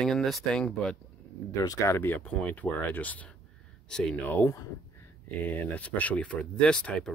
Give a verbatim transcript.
in this thing, but there's got to be a point where I just say no. And especially for this type of